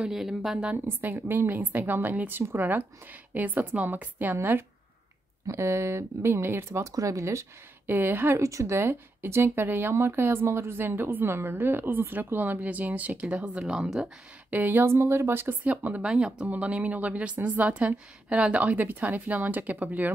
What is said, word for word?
söyleyelim. Benden benimle Instagram'dan iletişim kurarak e, satın almak isteyenler e, benimle irtibat kurabilir. E, her üçü de Cenk ve Reyyan marka yazmalar üzerinde uzun ömürlü, uzun süre kullanabileceğiniz şekilde hazırlandı. E, yazmaları başkası yapmadı, ben yaptım. Bundan emin olabilirsiniz. Zaten herhalde ayda bir tane falan ancak yapabiliyorum.